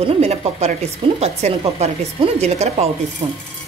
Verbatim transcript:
మినపప్పు అర tea spoon, పచ్చిశనగపప్పు అర టీ స్పూన్, జీలకర్ర పావు టీ స్పూన్.